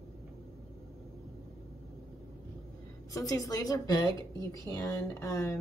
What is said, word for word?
Since these leaves are big, you can um,